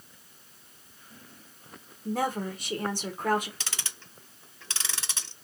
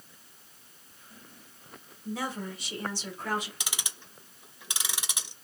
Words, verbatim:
Never, she answered, crouching.